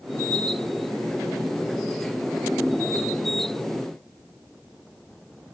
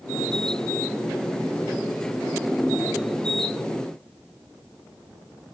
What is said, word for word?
(no speech)